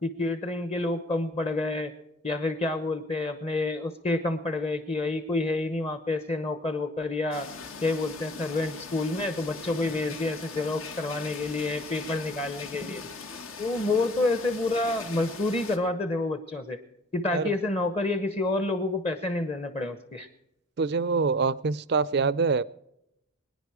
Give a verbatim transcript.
कि केटरिंग के लोग कम पड़ गए, या फिर क्या बोलते हैं अपने उसके कम पड़ गए कि भाई कोई है ही नहीं वहाँ पे ऐसे नौकर वोकर या क्या बोलते हैं सर्वेंट स्कूल में, तो बच्चों को ही भेज दिया ऐसे जेरोक्स करवाने के लिए, पेपर निकालने के लिए। तो वो तो ऐसे पूरा मजदूरी करवाते थे वो बच्चों से, कि ताकि यार ऐसे नौकर या किसी और लोगों को पैसे नहीं देने पड़े उसके। तुझे वो ऑफिस स्टाफ याद है?